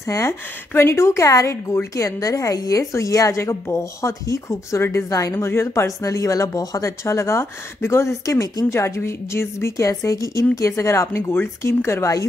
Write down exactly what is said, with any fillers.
है बाईस carat gold के अंदर है ये। सो ये आ जाएगा, बहुत ही खूबसूरत डिजाइन है। मुझे तो पर्सनली ये वाला बहुत अच्छा लगा बिकॉज इसके मेकिंग चार्जेस भी कैसे है कि इन केस अगर आपने गोल्ड स्कीम करवाई